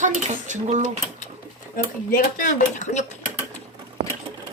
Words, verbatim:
탄이 진 걸로. 이렇게 내가 쓰는 맵이 강력.